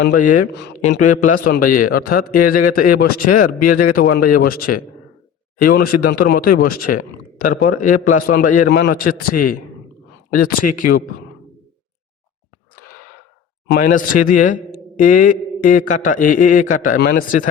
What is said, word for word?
One by A into A plus one by এ, অর্থাৎ এ জায়গাতে এ বসছে আর বি এর জায়গাতে ওয়ান বাই এ বসছে, এই অনুসিদ্ধান্তর মতোই বসছে। তারপর এ প্লাস ওয়ান বাই এর মান হচ্ছে থ্রি, এই যে থ্রি কিউব, মাইনাস থ্রি দিয়ে এ এ কাটা এ এ কাটা মাইনাস থ্রি